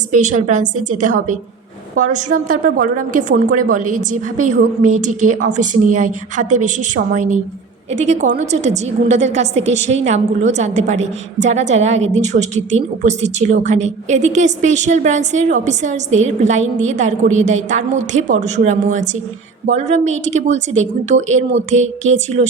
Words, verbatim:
Special ব্রাঞ্চে যেতে হবে। পরশুরাম তারপর বলরামকে ফোন করে বলে যেভাবেই হোক মেয়েটিকে অফিসে নিয়ে আয়, হাতে বেশি সময় নেই। এদিকে কর্ণ চ্যাটার্জি গুন্ডাদের কাছ থেকে সেই নামগুলো জানতে পারে যারা যারা আগের দিন ষষ্ঠীর দিন উপস্থিত ছিল ওখানে। এদিকে স্পেশাল ব্রাঞ্চের অফিসার্সদের লাইন দিয়ে দাঁড় করিয়ে দেয়, তার মধ্যে পরশুরামও আছে। বলরাম মেয়েটিকে বলছে দেখুন তো এর মধ্যে কে ছিল